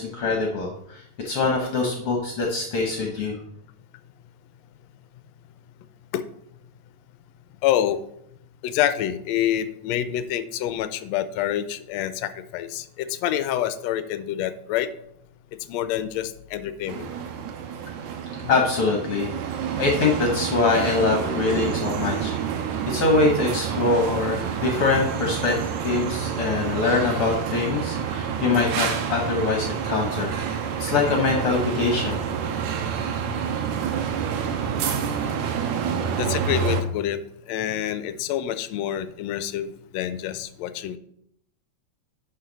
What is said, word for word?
Incredible. It's one of those books that stays with you. Oh, exactly. It made me think so much about courage and sacrifice. It's funny how a story can do that, right? It's more than just entertainment. Absolutely. I think that's why I love reading so much. It's a way to explore different perspectives and learn about things you might not otherwise encounter. It's like a mental vacation. That's a great way to put it, and it's so much more immersive than just watching